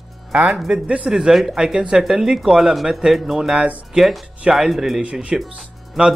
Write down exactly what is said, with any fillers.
And with this result, I can certainly call a method known as getChildRelationships. Now